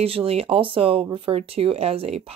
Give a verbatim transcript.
occasionally also referred to as a